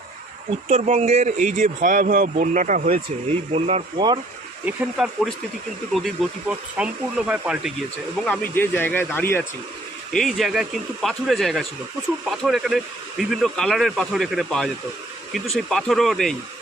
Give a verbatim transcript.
উত্তরবঙ্গের এই যে ভয়াবহ বন্যাটা হয়েছে, এই বন্যার পর এখানকার পরিস্থিতি কিন্তু নদীর গতিপথ সম্পূর্ণভাবে পাল্টে গিয়েছে। এবং আমি যে জায়গায় দাঁড়িয়ে আছি এই জায়গায় কিন্তু পাথুরে জায়গা ছিল, প্রচুর পাথর, এখানে বিভিন্ন কালারের পাথর এখানে পাওয়া যেত, কিন্তু সেই পাথরও নেই।